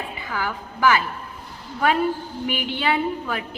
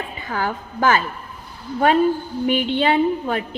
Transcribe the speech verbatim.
half by one median vertical